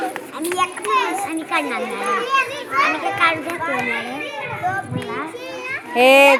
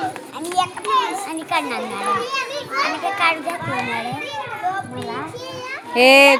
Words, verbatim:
आणि आणि काढणार आणि काय काढ घातलं हे